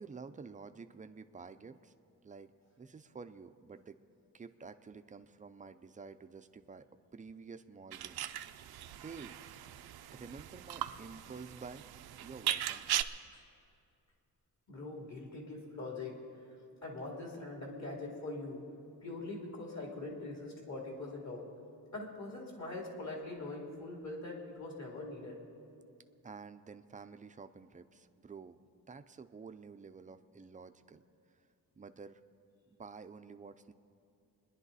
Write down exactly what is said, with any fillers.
We love the logic when we buy gifts, like this is for you, but the gift actually comes from my desire to justify a previous small win. Hey, remember my impulse buy? You're welcome. Bro, guilty gift logic. I bought this random gadget for you purely because I couldn't resist forty percent off. And the person smiles politely, knowing full well that it was never needed. And then family shopping trips. Bro, that's a whole new level of illogical. Mother, buy only what's